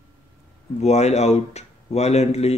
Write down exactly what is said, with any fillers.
boil out violently